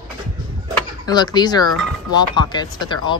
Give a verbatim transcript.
And look, these are wall pockets, but they're all